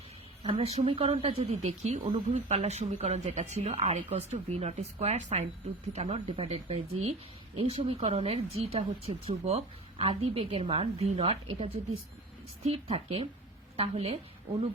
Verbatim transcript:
আমরা সমীকরণটা যদি দেখি, অনুভূমিক পাল্লার সমীকরণ যেটা ছিল আর equals to V naught square sine two theta not divided by জি, এই সমীকরণের জিটা হচ্ছে ধ্রুবক, আদি বেগের মান ভি নট এটা যদি স্থির থাকে তাহলে অনু